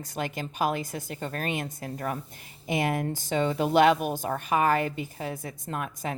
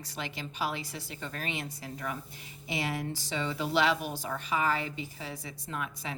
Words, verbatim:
like in polycystic ovarian syndrome. And so the levels are high because it's not sent